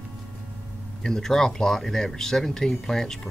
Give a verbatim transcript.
In the trial plot, it averaged seventeen plants per